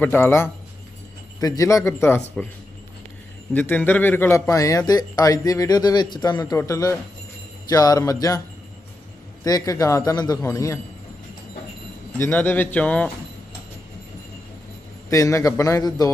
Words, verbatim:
ਬਟਾਲਾ ਤੇ ਜ਼ਿਲ੍ਹਾ ਗੁਰਦਾਸਪੁਰ। ਜਤਿੰਦਰ ਵੀਰ ਕੋਲ ਆਪਾਂ ਆਏ ਆ ਤੇ ਅੱਜ ਦੀ ਵੀਡੀਓ ਦੇ ਵਿੱਚ ਤੁਹਾਨੂੰ ਟੋਟਲ ਚਾਰ ਮੱਝਾਂ ਤੇ ਇੱਕ ਗਾਂ ਤੁਹਾਨੂੰ ਦਿਖਾਉਣੀ ਆ, ਜਿਨ੍ਹਾਂ ਦੇ ਵਿੱਚੋਂ ਤਿੰਨ ਗੱਭਣਾਂ ਤੇ ਦੋ